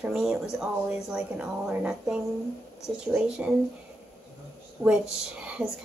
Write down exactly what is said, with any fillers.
For me, it was always like an all or nothing situation, which has